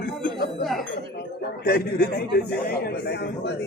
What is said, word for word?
Thank you.